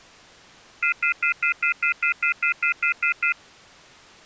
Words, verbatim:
(no speech)